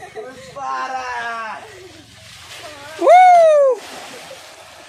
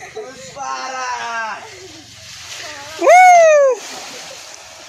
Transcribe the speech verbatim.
Parah.